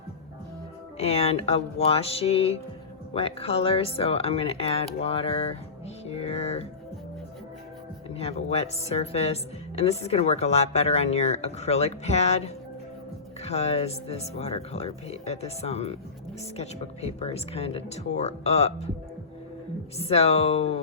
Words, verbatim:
and a washy wet color. So I'm gonna add water here and have a wet surface. And this is gonna work a lot better on your acrylic pad because this watercolor paper, this um sketchbook paper is kind of tore up. So